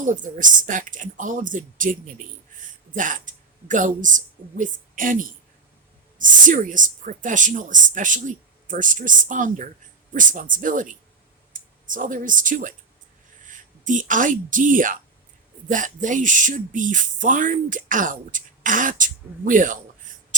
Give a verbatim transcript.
of the respect and all of the dignity that goes with any serious professional, especially first responder, responsibility. That's all there is to it. The idea that they should be farmed out at will